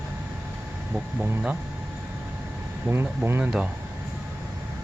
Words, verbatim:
먹, 먹나? 먹나? 먹는다.